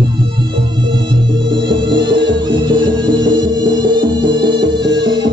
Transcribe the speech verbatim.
(no speech)